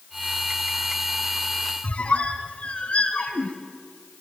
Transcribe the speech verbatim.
(no speech)